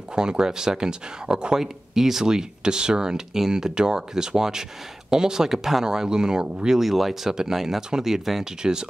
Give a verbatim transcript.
chronograph seconds are quite easily discerned in the dark. This watch, almost like a Panerai Luminor, really lights up at night, and that's one of the advantages